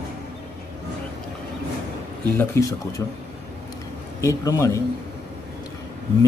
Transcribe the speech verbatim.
લખી શકો છો. એ પ્રમાણે